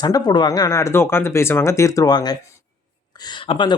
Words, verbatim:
சண்டை போடுவாங்க, ஆனால் அடுத்து உட்காந்து பேசுவாங்க, தீர்த்துருவாங்க. அப்போ அந்த